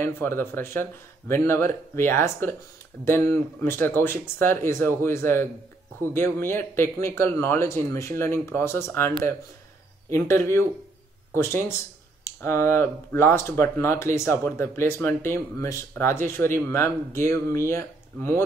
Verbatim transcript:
for the fresher. Whenever we asked, then Mister Kaushik sir is a, who is a who gave me a technical knowledge in machine learning process and uh, interview questions. Uh, last but not least, about the placement team, Miss Rajeshwari ma'am gave me a more